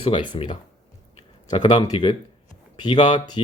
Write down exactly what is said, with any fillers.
수가 있습니다. 자, 그 다음 디귿. B가 D에